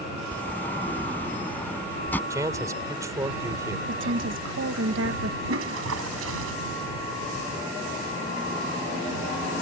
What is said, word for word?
The tent is pitchfork in here. The tent is cold and dark with...